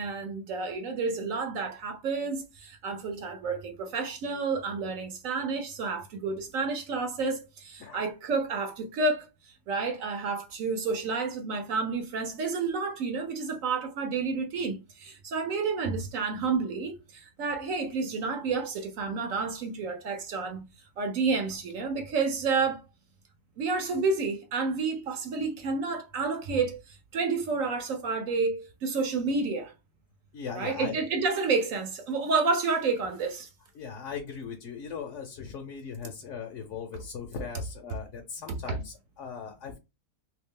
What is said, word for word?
And uh, you know there's a lot that happens. I'm full-time working professional, I'm learning Spanish, so I have to go to Spanish classes. I cook, I have to cook, right? I have to socialize with my family, friends. There's a lot, you know which is a part of our daily routine. So I made him understand humbly that, hey, please do not be upset if I'm not answering to your text on or DMs, you know because uh, we are so busy and we possibly cannot allocate twenty-four hours of our day to social media, Yeah, yeah, right? It, I it, it doesn't make sense. Wh- wh- What's your take on this? yeah, I agree with you. You know, uh, social media has uh, evolved so fast uh, that sometimes uh, I've